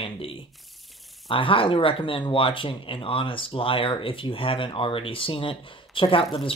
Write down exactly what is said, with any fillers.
Andy. I highly recommend watching An Honest Liar if you haven't already seen it. Check out the description.